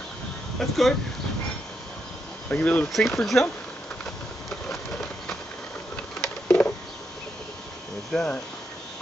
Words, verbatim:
That's good. I'll give you a little treat for jump. There's that.